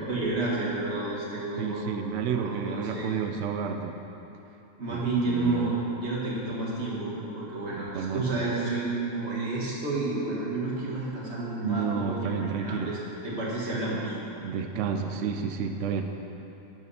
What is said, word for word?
Oye, gracias, de verdad, este, Sí, por, sí, me alegro porque que no hayas podido sé, desahogarte. más bien ya no, ya no te quito más tiempo, porque bueno, tú Bueno, sabes que soy molesto y bueno, yo más quiero descansar un rato de no, está cualquier bien, manera. tranquilo. Entonces, ¿te parece si hablamos? Descansa, sí, sí, sí, está bien.